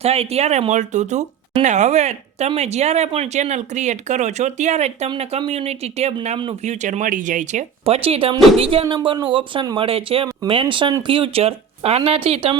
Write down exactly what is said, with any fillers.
થાય ત્યારે મળતું હતું અને હવે તમે જ્યારે પણ ચેનલ ક્રિએટ કરો છો ત્યારે જ તમને કમ્યુનિટી ટેબ નામનું ફ્યુચર મળી જાય છે. પછી તમને બીજા નંબરનું ઓપ્શન મળે છે મેન્શન ફ્યુચર. આનાથી તમે